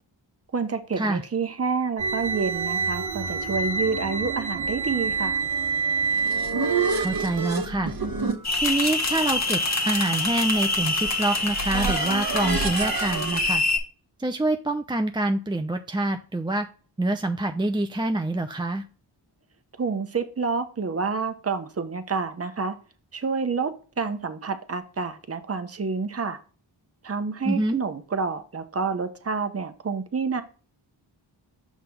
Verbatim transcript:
ควรจะเก็บค่ะในที่แห้งแล้วก็เย็นนะคะก็จะช่วยยืดอายุอาหารได้ดีค่ะ เข้าใจแล้วค่ะทีนี้ถ้าเราเก็บอาหารแห้งในถุงซิปล็อกนะคะหรือว่ากล่องสุญญากาศนะคะจะช่วยป้องกันการเปลี่ยนรสชาติหรือว่าเนื้อสัมผัสได้ดีแค่ไหนเหรอคะถุงซิปล็อกหรือว่ากล่องสุญญากาศนะคะช่วยลดการสัมผัสอากาศและความชื้นค่ะทำให้อือฮึขนมกรอบแล้วก็รสชาติเนี่ยคงที่นะ